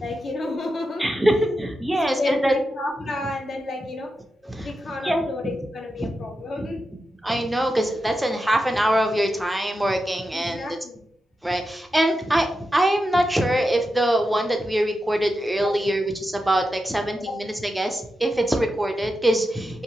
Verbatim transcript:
like you know Yes, and spend that like half an hour and then like you know we can't yes, upload it, it's gonna be a problem. I know because that's a half an hour of your time working, and it's Exactly. right. And I I'm not sure if the one that we recorded earlier, which is about like seventeen minutes, I guess, if it's recorded because